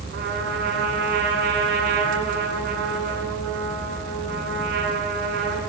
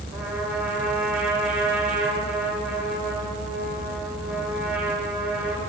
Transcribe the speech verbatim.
(no speech)